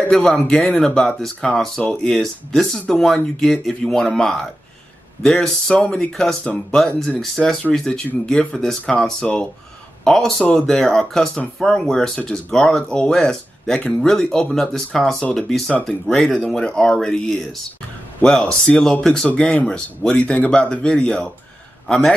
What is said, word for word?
perspective I'm gaining about this console is this is the one you get if you want a mod. There's so many custom buttons and accessories that you can get for this console. Also, there are custom firmware such as Garlic O S that can really open up this console to be something greater than what it already is. Well, C L O Pixel Gamers, what do you think about the video? I'm actually